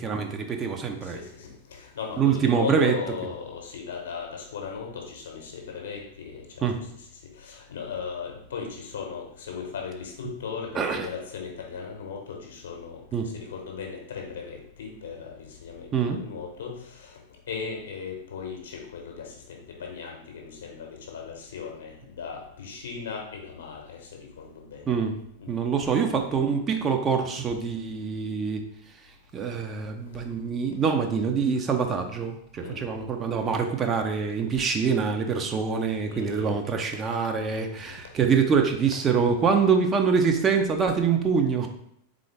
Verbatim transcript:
chiaramente ripetevo sempre no, no, l'ultimo brevetto. Che... Sì, da, da, da scuola nuoto ci sono i sei brevetti, cioè, mm. sì, sì, sì. No, uh, poi ci sono, se vuoi fare l'istruttore per la Federazione Italiana Nuoto, ci sono, mm. se ricordo bene, tre brevetti per l'insegnamento mm. del nuoto e, e poi c'è quello di assistente bagnanti che mi sembra che c'è la versione da piscina e da mare, se ricordo bene. Mm. Non lo so, io ho fatto un piccolo corso di eh, bagni... no, bagnino, di salvataggio, cioè facevamo proprio, andavamo a recuperare in piscina le persone, quindi le dovevamo trascinare, che addirittura ci dissero quando vi fanno resistenza dategli un pugno.